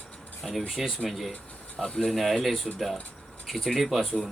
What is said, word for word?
आणि विशेष म्हणजे आपलं न्यायालयसुद्धा खिचडीपासून